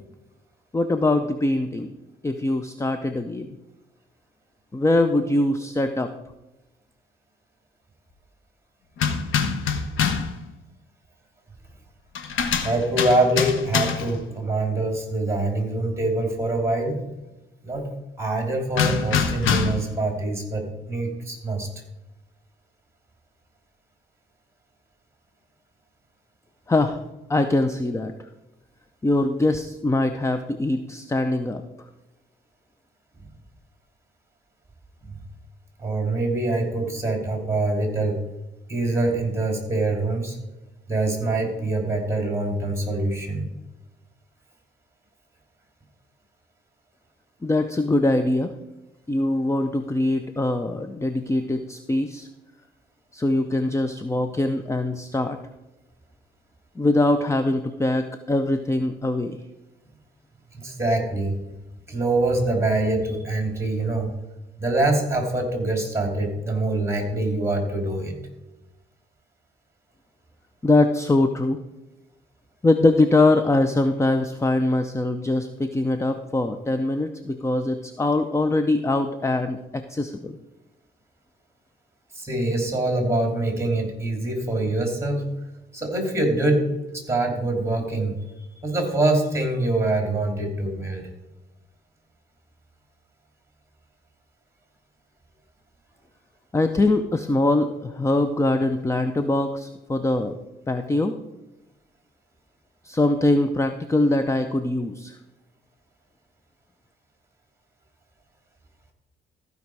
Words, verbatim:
What about the painting? If you started again, where would you set up? I probably have to commander's the dining room table for a while. Not ideal for hosting dinners parties, but needs must. Huh, I can see that. Your guests might have to eat standing up. Or maybe I could set up a little easel in the spare rooms. That might be a better long-term solution. That's a good idea. You want to create a dedicated space so you can just walk in and start without having to pack everything away. Exactly. It lowers the barrier to entry, you know. The less effort to get started, the more likely you are to do it. That's so true. With the guitar, I sometimes find myself just picking it up for ten minutes because it's all already out and accessible. See, it's all about making it easy for yourself. So if you did start woodworking, what's the first thing you had wanted to build? I think a small herb garden planter box for the patio, something practical that I could use.